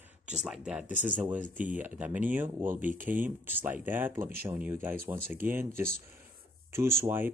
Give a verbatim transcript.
just like that. This is the was the the menu will became just like that. Let me show you guys once again. Just two swipe